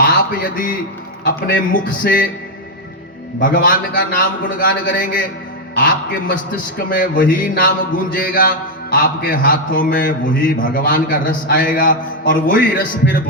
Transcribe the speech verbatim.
आप यदि अपने मुख से भगवान का नाम गुणगान करेंगे, आपके मस्तिष्क में वही नाम गूंजेगा, आपके हाथों में वही भगवान का रस आएगा और वही रस फिर